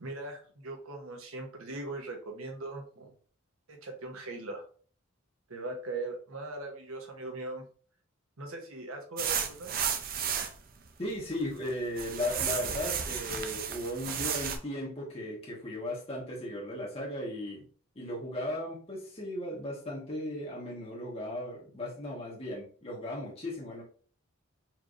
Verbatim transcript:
Mira, yo como siempre digo y recomiendo, échate un Halo. Te va a caer maravilloso, amigo mío. No sé si has jugado alguna. Sí, sí, eh, la, la verdad, eh, hubo un buen tiempo que, que fui bastante seguidor de la saga y, y lo jugaba, pues sí, ba- bastante a menudo lo jugaba, bas- no, más bien, lo jugaba muchísimo, ¿no?